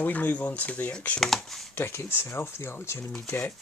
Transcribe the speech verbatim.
We move on to the actual deck itself, the Arch Enemy deck.